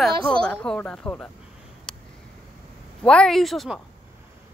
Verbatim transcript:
Hold up, hold up, hold up, hold up. Why are you so small?